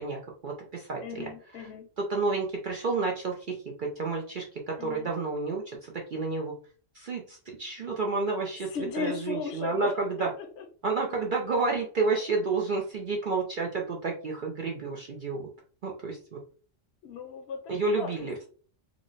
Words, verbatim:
какого-то писателя. Мгм, мгм. Кто-то новенький пришел, начал хихикать, а мальчишки, которые Мгм. давно не учатся, такие на него: "Цыц, ты чё там, она вообще Сиди и святая женщина, слушай, она да? когда она когда говорит, ты вообще должен сидеть молчать, а то таких огребешь, идиот". Ну, то есть вот Ну, вот ее такие, да, любили.